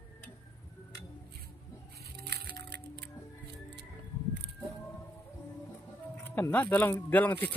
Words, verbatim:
Kena dalang dalang